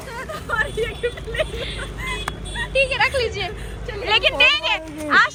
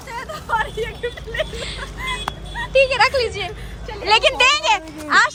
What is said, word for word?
ठीक है रख लीजिए, लेकिन देंगे।